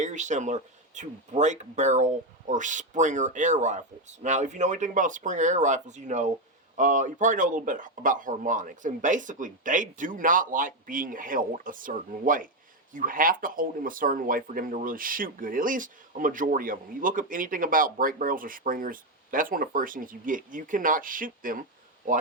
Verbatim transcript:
very similar to break barrel or Springer air rifles. Now, if you know anything about Springer air rifles, you know, uh, you probably know a little bit about harmonics. And basically, they do not like being held a certain way. You have to hold them a certain way for them to really shoot good. At least a majority of them. You look up anything about break barrels or Springers, that's one of the first things you get. You cannot shoot them